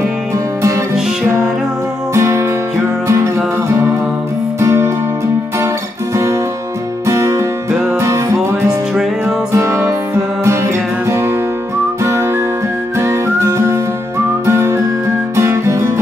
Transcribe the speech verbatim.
shadow your love. The voice trails off again.